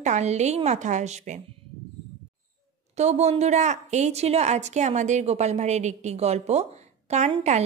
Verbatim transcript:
টানলেই মাথা আসবে। তো বন্ধুরা, এই ছিল আজকে আমাদের গোপাল ভাঁড়ের একটি গল্প, কান টানলে